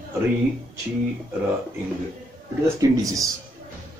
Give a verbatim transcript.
re, chi, ra, ing. It is a skin disease.